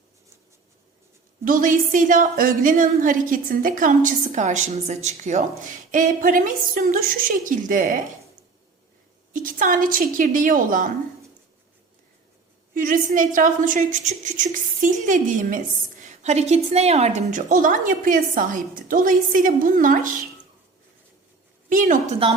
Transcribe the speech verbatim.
Dolayısıyla Öglena'nın hareketinde kamçısı karşımıza çıkıyor. E, Paramesyum'da şu şekilde iki tane çekirdeği olan, hücresinin etrafında şöyle küçük küçük sil dediğimiz hareketine yardımcı olan yapıya sahipti. Dolayısıyla bunlar bir noktadan